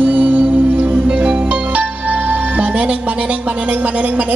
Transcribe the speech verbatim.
Baneneng baneneng baneneng baneneng baneneng